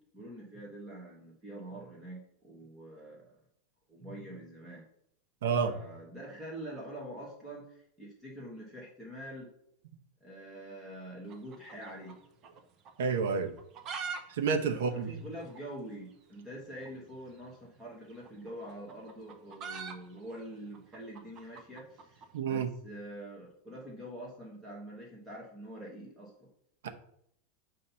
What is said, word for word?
بيقولوا إن فيها دليل على إن فيها نهار هناك و... ومية من زمان. اه. فده خلى العلماء أصلا يفتكروا إن في احتمال آه لوجود حياة عليه. ايوه ايوه سمعت الحكم. مفيش غلاف جوي، انت لسه قايل لي فوق ان اصلا حوار الغلاف الجوي على الارض وهو اللي مخلي الدنيا ماشيه. بس آه، غلاف الجو اصلا بتاع المريخ انت عارف ان هو رقيق اصلا.